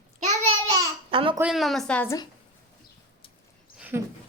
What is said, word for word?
Ama koyulmaması lazım.